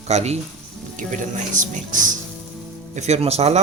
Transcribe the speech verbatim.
curry, give it a nice mix. If you're masala